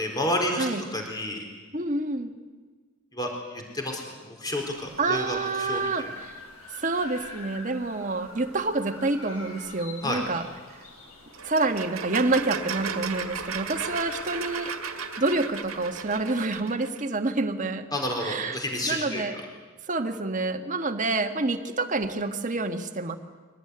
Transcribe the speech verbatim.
え、周りの人はい。とかにうんうん。言わ言ってますか？目標とか、これが目標みああ、たいな。そうですね。でも、言った方が絶対いいと思うんですよ。はい。なんか、さらになんかやんなきゃってなると思うんですけど、私は人に努力とかを知られるのがあんまり好きじゃないので、あ、なるほど。日々主なので義というか。そうですね。なので、ま、日記とかに記録するようにしてます。